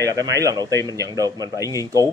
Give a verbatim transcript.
Đây là cái máy lần đầu tiên mình nhận được, mình phải nghiên cứu